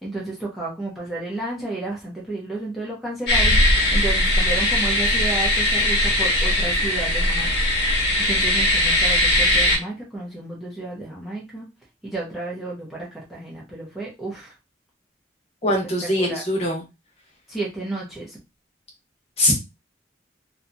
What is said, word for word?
entonces tocaba como pasar en lancha y era bastante peligroso, entonces lo cancelaron, entonces cambiaron como esa ciudad de Costa Rica por otra ciudad de Jamaica. Entonces entonces para el puerto de Jamaica, conocimos dos ciudades de Jamaica y ya otra vez se volvió para Cartagena, pero fue, uff, ¿Cuántos días espectacular. duró? Siete noches.